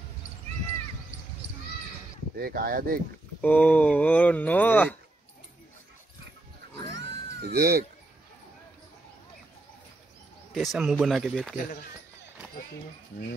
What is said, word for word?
देख आया देख। ओ नो देख कैसा मुंह बना के बैठ के।